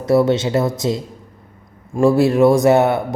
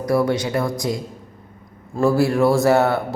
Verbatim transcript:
করতে হবে সেটা হচ্ছে নবীর রওজা